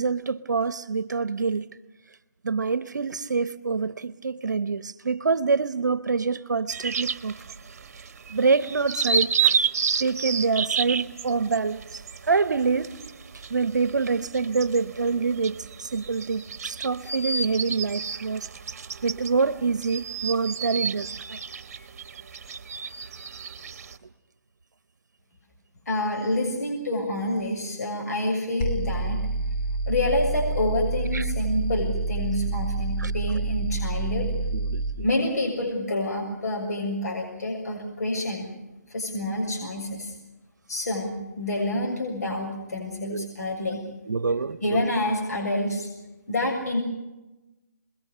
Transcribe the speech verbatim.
To pause without guilt. The mind feels safe, overthinking reduced because there is no pressure constantly focused. Break not sign, weekend they are sign of balance. I believe when people respect their mental limits, simple thinking stop feeling heavy life flows with more easy warmth and inner calm. Uh, listening to all this, uh, I feel that realize that overthinking simple things often fail in childhood. Many people grow up uh, being corrected or questioned for small choices, so they learn to doubt themselves early. Even as adults, that